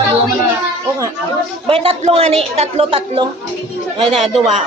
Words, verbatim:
Oo nga. Bay, tatlo nga ni. Tatlo, tatlo. Ay na, duwa.